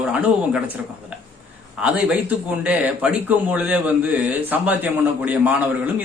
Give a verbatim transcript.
ஒரு அனுபவம் கிடைச்சிருக்கும். அதுல அதை வைத்துக்கொண்டே படிக்கும் பொழுதே வந்து சம்பாத்தியம் பண்ணக்கூடிய மாணவர்களும்